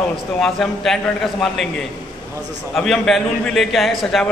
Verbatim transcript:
तो वहाँ से हम टेंट वेंट का सामान लेंगे। अभी हम बैलून भी लेके आए, सजावट